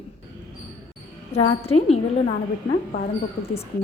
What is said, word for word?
రాత్రి నీళ్ళలో నానబెట్టిన బాదం పప్పులు తీసుకున్నాను.